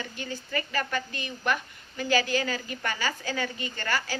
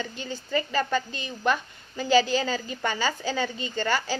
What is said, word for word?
Energi listrik dapat diubah menjadi energi panas, energi gerak,